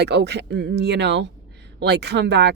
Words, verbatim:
like, okay, you know, like, come back